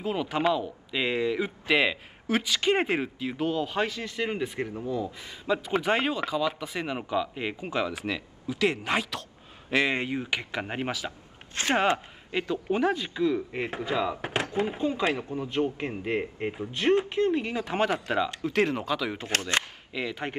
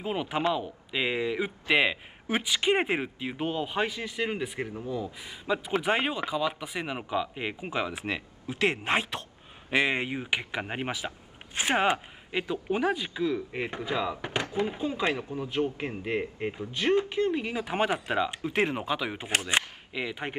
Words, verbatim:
後の球を、えー、打って打ち切れてるっていう動画を配信してるんですけれども、まあ、これ材料が変わったせいなのか、えー、今回はですね打てないという結果になりました。じゃあ、えっと、同じく、えっと、じゃあこの今回のこの条件で、えっと、じゅうきゅうミリの球だったら打てるのかというところで、えー、対決